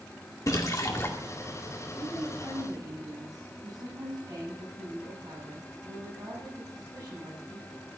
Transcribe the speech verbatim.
Even with friendly reviews, you sometimes bang into familiar targets and are regarded with suspicion by the people.